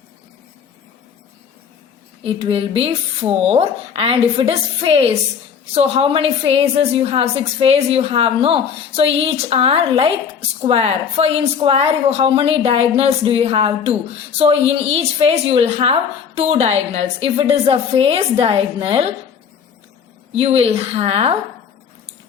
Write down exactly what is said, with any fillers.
It will be four. And if it is face, so how many faces you have? Six faces you have, no? So each are like square. For in square, how many diagonals do you have? Two. So in each face you will have two diagonals. If it is a face diagonal, you will have